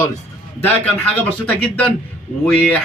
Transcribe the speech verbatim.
خالص. ده كان حاجه بسيطه جدا و